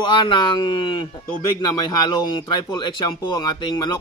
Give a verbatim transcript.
ng tubig na may halong triple X shampoo ang ating manok.